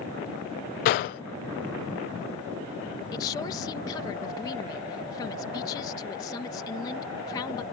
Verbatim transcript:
Its shores seem covered with greenery, from its beaches to its summits inland, crowned by